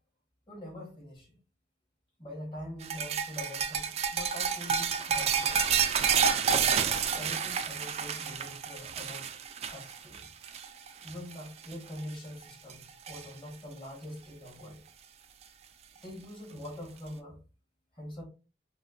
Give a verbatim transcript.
You never finish it. By the time you walk to the bottom, the top will be empty. Everything about it begins about factories. Even the air conditioning system was one of the largest in the world. They used water from a hands-up